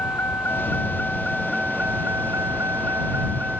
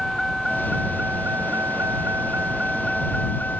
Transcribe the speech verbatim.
(no speech)